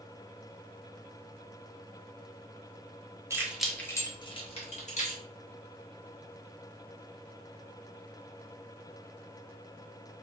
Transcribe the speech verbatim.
(no speech)